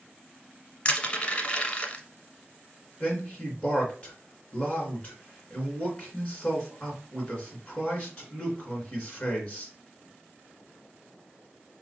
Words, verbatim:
Then he barked loud and woke himself up with a surprised look on his face.